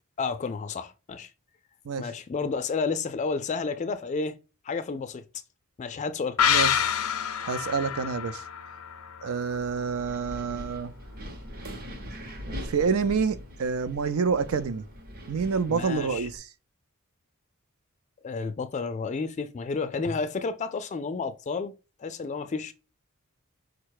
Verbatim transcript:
اه كونوها صح ماشي. ماشي. ماشي برضه اسئله لسه في الاول سهله كده، فايه حاجه في البسيط. ماشي هات سؤال. ماشي هسألك انا يا باشا. آه... في انمي ماي هيرو اكاديمي مين البطل ماشي. الرئيسي؟ البطل الرئيسي في ماي هيرو اكاديمي، هي الفكره بتاعته اصلا ان هم ابطال، تحس ان هو مفيش